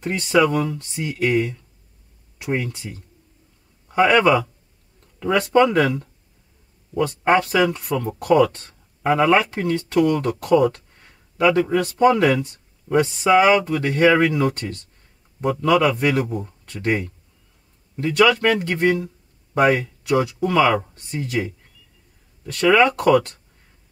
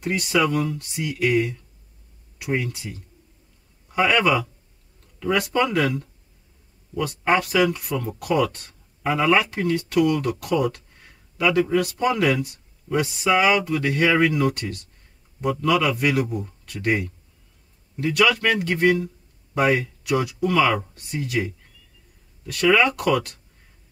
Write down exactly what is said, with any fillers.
thirty-seven C A twenty. However, the respondent was absent from the court, and Alakpini told the court that the respondents were served with the hearing notice but not available today. In the judgment given by Judge Umar C J, the Sharia court